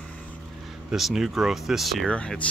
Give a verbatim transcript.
this new growth this year. It's